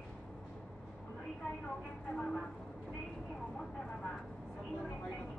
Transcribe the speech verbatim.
お乗り換えのお客様は整理券を持ったまま次の列車に